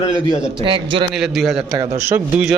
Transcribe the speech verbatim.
নিলে দুই হাজার টাকা, এক জোড়া নিলে দুই হাজার টাকা দর্শক। দুই